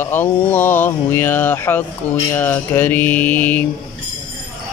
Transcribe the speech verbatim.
الله يا حق يا كريم.